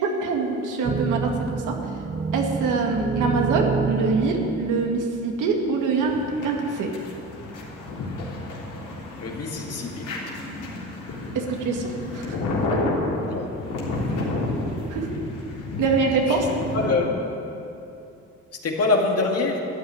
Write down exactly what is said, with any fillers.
Je suis un peu malade, c'est pour ça. Est-ce l'Amazone, le Nil, le Mississippi ou le Yangtze? Le Mississippi. Est-ce que tu es sûr? Dernière réponse? C'était quoi l'avant-dernier?